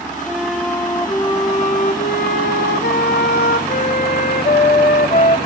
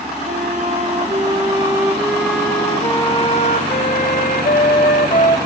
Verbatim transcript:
(no speech)